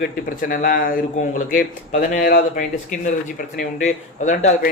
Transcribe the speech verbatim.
கட்டி பிரச்சனை எல்லாம் இருக்கும் உங்களுக்கு. பதினேழாவது பாயிண்ட் ஸ்கின் அலர்ஜி பிரச்சனை உண்டு. பதினெட்டாவது